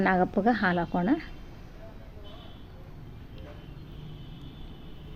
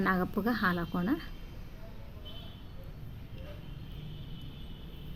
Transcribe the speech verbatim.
ನಾಗಪ್ಪಗೆ ಹಾಲು ಹಾಕೋಣ.